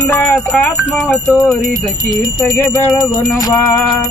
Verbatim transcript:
ಆತ್ಮ ತೋರಿದ ಕೀರ್ತಿಗೆ ಬೆಳಗುನು ಬಾ.